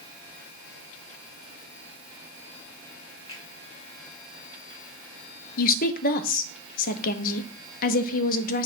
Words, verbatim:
You speak thus, said Genji, as if he was addressing